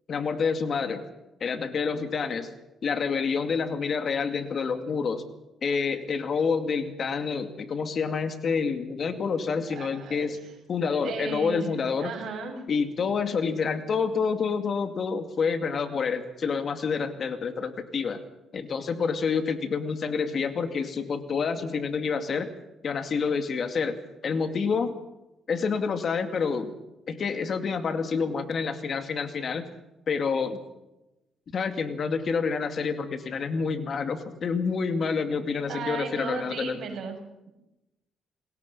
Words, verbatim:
la muerte de su madre, el ataque de los titanes, la rebelión de la familia real dentro de los muros, eh, el robo del titán, eh, ¿cómo se llama este? El- no el colosal, sino el que es fundador, el robo del El, fundador. ajá. Y todo eso, literal, todo, todo, todo, todo, todo fue enfrenado por él. Se lo vemos así de, la- de nuestra perspectiva. Entonces, por eso digo que el tipo es muy sangre fría, porque él supo todo el sufrimiento que iba a hacer y aún así lo decidió hacer. El motivo, ese no te lo sabes, pero es que esa última parte sí lo muestran en la final, final, final, pero sabes que no te quiero arruinar la serie porque el final es muy malo, es muy malo en mi opinión, así que prefiero no Ay, no, arruinártelo. dímelo.